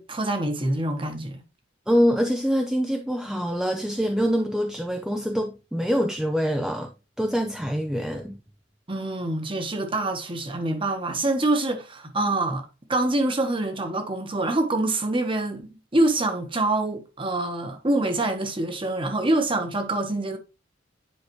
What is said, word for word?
迫在眉睫的这种感觉。嗯，而且现在经济不好了，其实也没有那么多职位，公司都没有职位了，都在裁员。嗯，这也是个大趋势，哎，没办法，现在就是，呃，刚进入社会的人找不到工作，然后公司那边又想招呃物美价廉的学生，然后又想招高精尖的